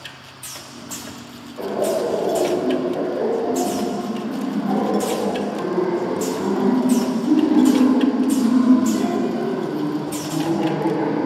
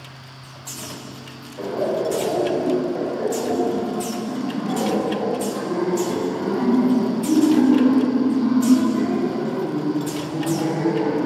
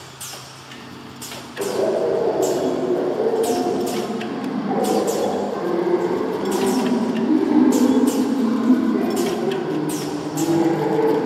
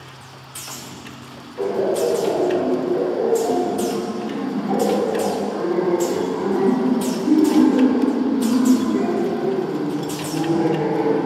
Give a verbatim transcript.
(no speech)